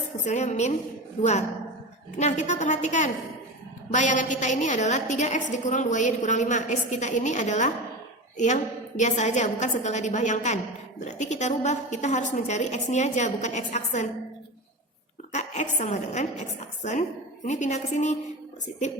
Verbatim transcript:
hasilnya min dua. Nah, kita perhatikan bayangan kita ini adalah tiga x dikurang dua y dikurang lima. X kita ini adalah yang biasa aja, bukan setelah dibayangkan. Berarti kita rubah, kita harus mencari x-nya aja, bukan x aksen. Maka x sama dengan x aksen, ini pindah ke sini, positif